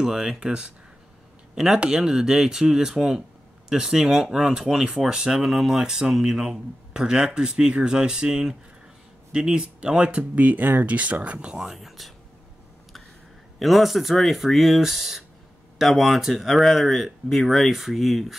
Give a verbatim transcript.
relay, because, and at the end of the day too, this won't, this thing won't run twenty-four seven unlike some, you know, projector speakers I've seen. It needs, I like to be Energy Star compliant. Unless it's ready for use, I want it to, I'd rather it be ready for use.